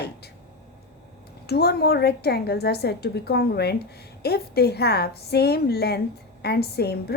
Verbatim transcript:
right. Two or more rectangles are said to be congruent if they have same length and same breadth.